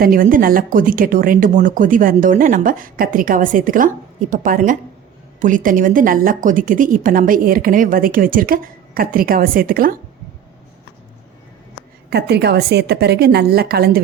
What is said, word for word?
தண்ணி வந்து நல்லா கொதிக்கட்டும். ரெண்டு மூணு கொதி வந்தோடனே நம்ம கத்திரிக்காவை சேர்த்துக்கலாம். இப்போ பாருங்கள், புளி தண்ணி வந்து நல்லா கொதிக்குது. இப்போ நம்ம ஏற்கனவே வதக்கி வச்சுருக்க கத்திரிக்காவை சேர்த்துக்கலாம். கத்திரிக்காவை சேர்த்த பிறகு நல்லா கலந்து